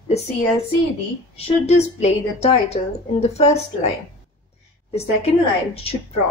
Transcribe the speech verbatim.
The C L C D should display the title in the first line. The second line should prompt